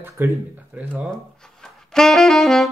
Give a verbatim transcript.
다 걸립니다. 그래서